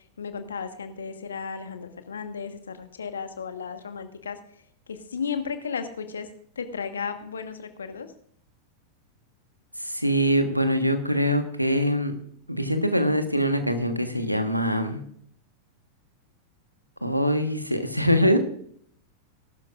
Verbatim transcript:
Me contabas que antes era Alejandro Fernández, estas rancheras o baladas románticas, que siempre que la escuches te traiga buenos recuerdos. Sí, bueno, yo creo que Vicente Fernández tiene una canción que se llama... Hoy se, se